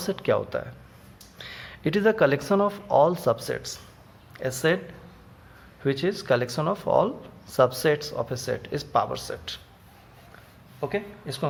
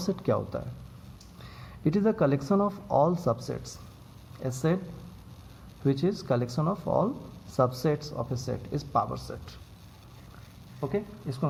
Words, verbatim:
Set क्या होता है? It is a collection of all subsets. A set which is collection of all subsets of a set is power set. Okay, इसको